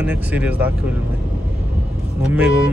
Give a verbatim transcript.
एक सिरीज दाखवली मी. मम्मी